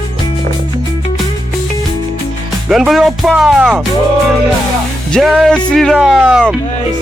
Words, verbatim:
Ganpati Bappa Jai Shriram.